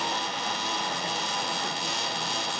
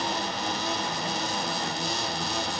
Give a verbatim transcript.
(no speech)